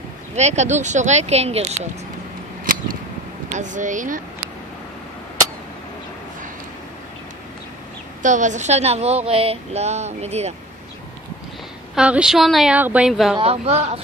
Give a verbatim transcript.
וכדור שורק קיינגר שוט. אז הנה. טוב, אז עכשיו נעבור למדידה. הראשון היה ארבעים וארבע.